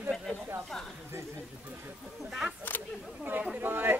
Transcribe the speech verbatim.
Das